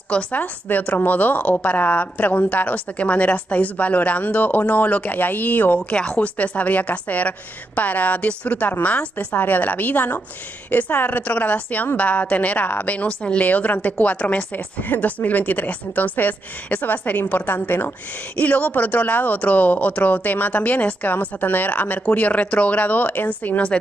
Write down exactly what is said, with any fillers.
cosas de otro modo, o para preguntaros de qué manera estáis valorando o no lo que hay ahí, o qué ajustes habría que hacer para disfrutar más de esa área de la vida, ¿no? Esa retrogradación va a tener a Venus en Leo durante cuatro meses en dos mil veintitrés, entonces eso va a ser importante, ¿no? Y luego, por otro lado, otro, otro tema también es que vamos a tener a Mercurio retrógrado en signos de